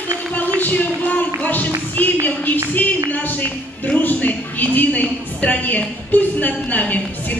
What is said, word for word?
Благополучия вам, вашим семьям и всей нашей дружной, единой стране. Пусть над нами всегда.